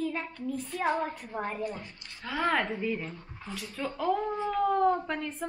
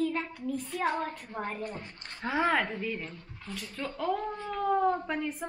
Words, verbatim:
Inak nisi ovo otvorila. A, da vidim. Znači tu, o, pa nisam